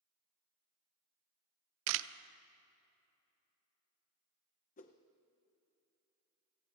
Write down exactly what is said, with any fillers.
(no speech)